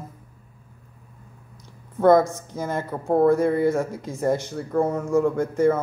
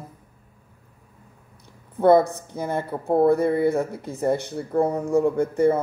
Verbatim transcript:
frog skin aquapora. There he is. I think he's actually growing a little bit there on